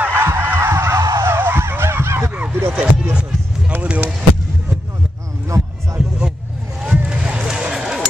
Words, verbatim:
Video, video first, video first. How video? No, no, um, no, side, oh.